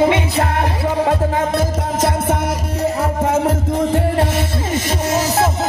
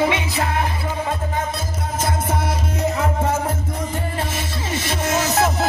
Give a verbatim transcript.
วิชาพัฒนาเพื่อการสร้างสรรค์เอาความมือถือเท่านั้น